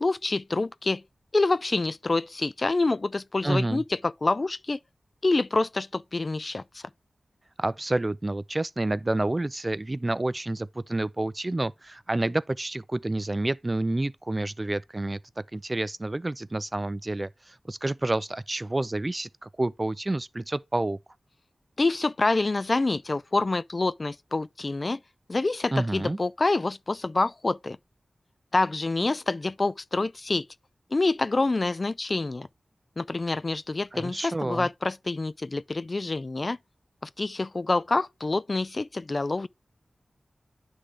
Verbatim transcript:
ловчие трубки или вообще не строят сети. Они могут использовать Мгм. нити как ловушки или просто чтобы перемещаться. Абсолютно. Вот честно, иногда на улице видно очень запутанную паутину, а иногда почти какую-то незаметную нитку между ветками. Это так интересно выглядит на самом деле. Вот скажи, пожалуйста, от чего зависит, какую паутину сплетет паук? Ты все правильно заметил. Форма и плотность паутины зависят от вида Мгм. паука и его способа охоты. Также место, где паук строит сеть, имеет огромное значение. Например, между ветками часто Хорошо. бывают простые нити для передвижения, а в тихих уголках плотные сети для ловли.